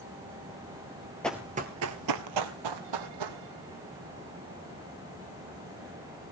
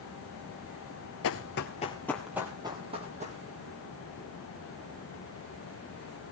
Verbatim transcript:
(no speech)